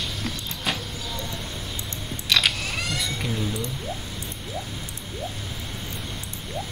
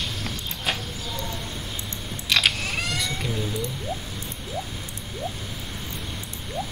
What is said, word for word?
Masukin dulu.